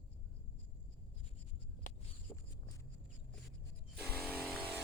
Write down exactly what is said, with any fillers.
(no speech)